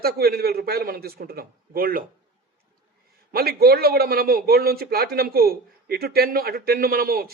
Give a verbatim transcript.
తక్కువ ఎనిమిది వేల రూపాయలు మనం తీసుకుంటున్నాం గోల్డ్లో. మళ్ళీ గోల్డ్లో కూడా మనము గోల్డ్ నుంచి ప్లాటినంకు ఇటు టెన్ అటు టెన్ మనము